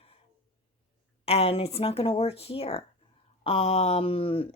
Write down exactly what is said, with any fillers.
And it's not going to work here. Um,